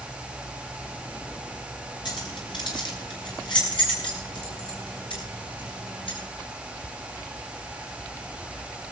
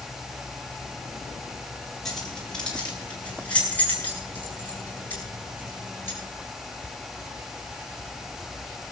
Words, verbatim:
(no speech)